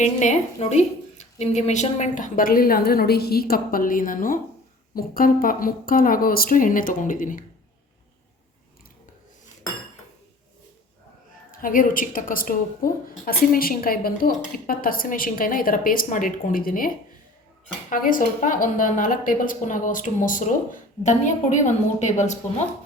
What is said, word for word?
ಎಣ್ಣೆ ನೋಡಿ, ನಿಮಗೆ ಮೆಷರ್ಮೆಂಟ್ ಬರಲಿಲ್ಲ ಅಂದರೆ ನೋಡಿ, ಈ ಕಪ್ಪಲ್ಲಿ ನಾನು ಮುಕ್ಕಾಲು ಪಾ ಮುಕ್ಕಾಲು ಆಗೋವಷ್ಟು ಎಣ್ಣೆ ತೊಗೊಂಡಿದ್ದೀನಿ. ಹಾಗೆ ರುಚಿಗೆ ತಕ್ಕಷ್ಟು ಉಪ್ಪು. ಹಸಿಮೆಣ್ಸಿನ್ಕಾಯಿ ಬಂದು ಇಪ್ಪತ್ತು ಹಸಿಮೆಣ್ಸಿನ್ಕಾಯಿನ ಈ ಥರ ಪೇಸ್ಟ್ ಮಾಡಿ ಇಟ್ಕೊಂಡಿದ್ದೀನಿ. ಹಾಗೆ ಸ್ವಲ್ಪ ಒಂದು ನಾಲ್ಕು ಟೇಬಲ್ ಸ್ಪೂನ್ ಆಗೋವಷ್ಟು ಮೊಸರು, ಧನಿಯಾ ಪುಡಿ ಒಂದು ಮೂರು ಟೇಬಲ್ ಸ್ಪೂನು,